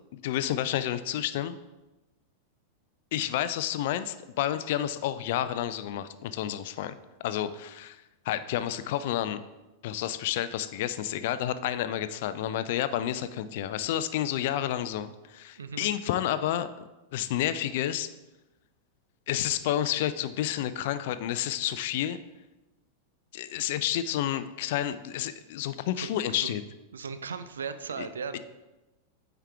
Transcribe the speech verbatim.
Du wirst mir wahrscheinlich auch nicht zustimmen. Ich weiß, was du meinst. Bei uns, wir haben das auch jahrelang so gemacht unter unseren Freunden. Also, halt, wir haben was gekauft und dann was was bestellt, was gegessen, ist egal. Dann hat einer immer gezahlt. Und dann meinte er, ja, beim nächsten Mal könnt ihr. Weißt du, das ging so jahrelang so. Mhm. Irgendwann aber, das Nervige ist, es ist bei uns vielleicht so ein bisschen eine Krankheit und es ist zu viel. Es entsteht so ein klein, es, so ein Kung Fu So, entsteht. so ein Kampf, wer zahlt, ja.